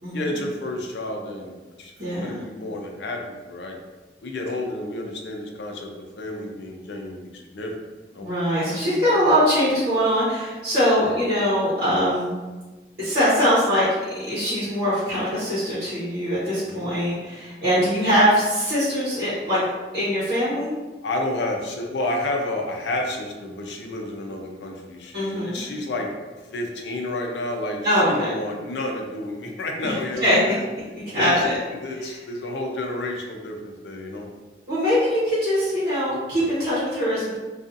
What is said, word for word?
You had your first child and Yeah. you're born in Africa, right? We get older and we understand this concept of family being genuinely significant, don't we? Right, so she's got a lot of changes going on. So, you know, um, it sa sounds like i she's more of kind of a sister to you at this point. And do you have sisters in like, in your family? I don't have si well, I have a a half-sister, but she lives in another country. She's Mhm. she's like fifteen right now, like, she Oh, don't okay. want nothing to do with me right now, you know? Okay, got It's it. it's there's a whole generational difference there, you know? Well, maybe you could just, you know, keep in touch with her as